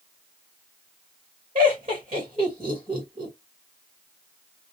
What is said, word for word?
(no speech)